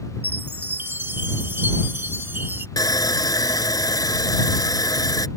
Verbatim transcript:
(no speech)